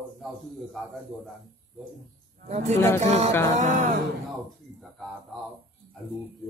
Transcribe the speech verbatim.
nào thư cả cái đồ đàn nào thư cả nào thư cả tao anh luôn